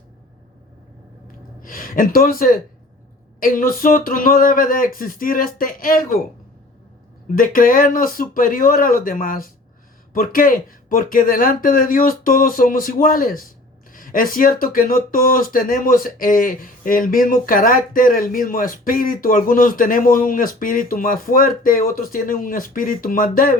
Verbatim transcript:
Entonces, en nosotros no debe de existir este ego de creernos superior a los demás. ¿Por qué? Porque delante de Dios todos somos iguales. Es cierto que no todos tenemos eh, el mismo carácter, el mismo espíritu. Algunos tenemos un espíritu más fuerte, otros tienen un espíritu más débil.